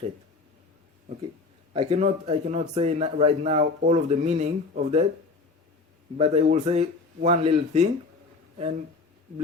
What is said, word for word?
chet. Okay, I cannot I cannot say right now all of the meaning of that, but I will say one little thing, and